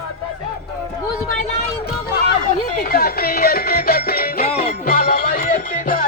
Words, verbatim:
गुजबायला इंदो येते